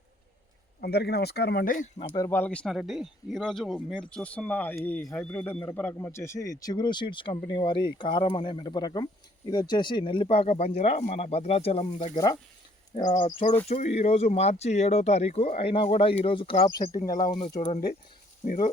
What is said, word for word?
అందరికీ నమస్కారం అండి. నా పేరు బాలకృష్ణారెడ్డి. ఈరోజు మీరు చూస్తున్న ఈ హైబ్రిడ్ మిరప రకం వచ్చేసి చిగురు సీడ్స్ కంపెనీ వారి కారం అనే మిరప రకం. ఇది వచ్చేసి నెల్లిపాక బంజరా మన భద్రాచలం దగ్గర చూడొచ్చు. ఈరోజు మార్చి ఏడో తారీఖు అయినా కూడా ఈరోజు క్రాప్ సెట్టింగ్ ఎలా ఉందో చూడండి. మీరు